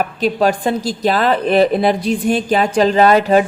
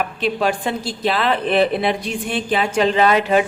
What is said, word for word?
आपके पर्सन की क्या एनर्जीज हैं, क्या चल रहा है थर्ड